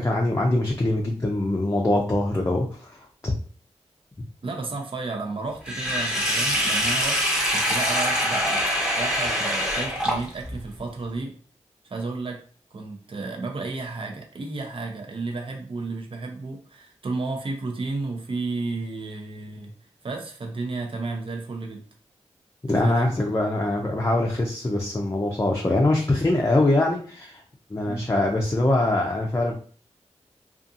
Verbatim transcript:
كان عندي عندي مشاكل ياما جدا من موضوع الظهر دوت. لا بس انا رفيع لما رحت كده في الجيم، لما انا رحت كنت بقى رايح بقى واحد اكلت كمية اكل في الفترة دي. مش عايز اقول لك كنت باكل اي حاجة اي حاجة، اللي بحبه واللي مش بحبه، طول ما هو فيه بروتين وفيه فاتس فالدنيا تمام زي الفل جدا. لا انا عكسك بقى، انا أنا بحاول اخس بس الموضوع صعب شويه، انا مش تخين قوي يعني، مش ه- بس اللي هو انا فعلا